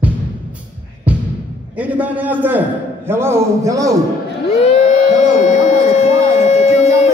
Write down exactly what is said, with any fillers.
Anybody out there? Hello, hello. Hello.